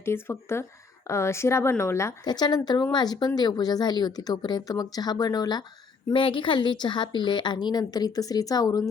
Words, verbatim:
तेच फक्त शिरा बनवला। त्याच्यानंतर मग माझी पण देवपूजा झाली होती, तोपर्यंत मग चहा बनवला, मॅगी खाल्ली, चहा पिले आणि नंतर इथं श्रीचं आवरून